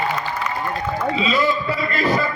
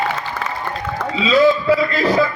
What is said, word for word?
लोकतंत्र की